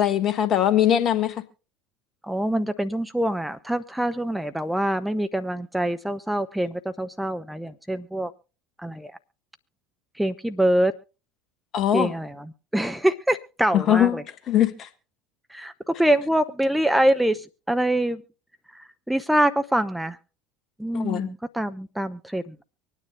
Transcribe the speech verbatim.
อะไรไหมคะ? แบบว่ามีแนะนำไหมคะ? อ๋อ มันจะเป็นช่วง ๆ อะ ถ้า ถ้าช่วงไหนแบบว่าไม่มีกำลังใจเศร้า ๆ เพลงก็จะเศร้า ๆ นะ อย่างเช่น พวก อะไรอะ เพลงพี่เบิร์ด อ๋อ เพลงอะไรวะ เก่าอ๋อ มากเลย แล้วก็เพลงพวก Billie Eilish อะไร ลิซ่าก็ฟังนะ อืม ค่ะ ก็ตาม ตาม trend